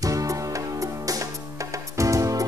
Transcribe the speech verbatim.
(no speech)